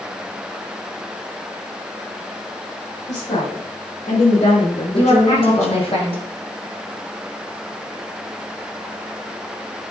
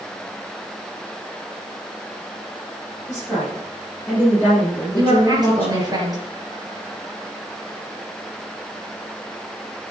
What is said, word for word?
It's private. And in the dining room, you are practical, my friend.